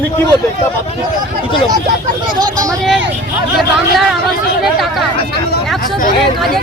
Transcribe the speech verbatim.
আমাদের বাংলার আবাস যোজনার টাকা একশো দিনের কাজের